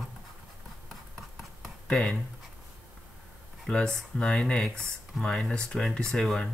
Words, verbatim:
ten plus nine x minus twenty-seven